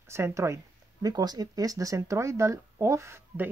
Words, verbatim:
centroid because it is the centroidal of the